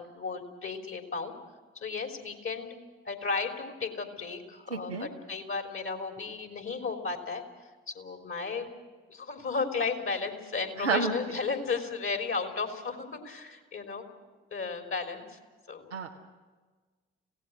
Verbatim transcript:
वो ब्रेक ले पाऊँ। So yes, weekend I try to take a break, ठीक है। बट कई बार मेरा वो भी नहीं हो पाता है। So my work life balance and हाँ, professional balance is very out of you know balance. So a,